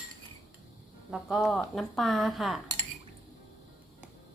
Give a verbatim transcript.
แล้วก็น้ำปลาค่ะ